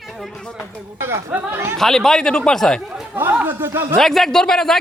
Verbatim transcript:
খালি বাড়িতে ঢুকবার চাই। যাক যাক দৌড় বেড়া যাক।